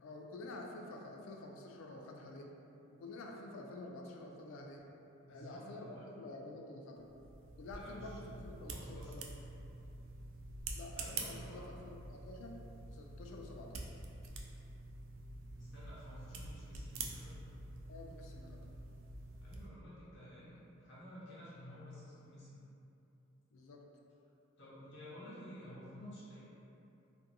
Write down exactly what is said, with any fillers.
آه، وكلنا عارفين في ألفين وخمستاشر هو خدها ليه، كلنا عارفين في ألفين وأربعتاشر هو خدها ليه، يعني عارفين الحب برضه اللي خدها، كلنا عارفين برضه في ألفين وخمستاشر خدها. لا ألفين وستاشر وسبعتاشر. استنى خمستاشر اه ميسي خدها. ايوه انا بقول لك ده خدها مجاني عشان هو بس اسمه ميسي. بالظبط. طب يعني بقول لك ايه، هو في ماتش تاني